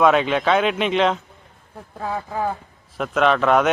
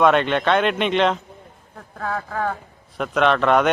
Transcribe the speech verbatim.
बारा निकल्या, काय रेट निघल्या? सतरा अठरा सतरा अठरा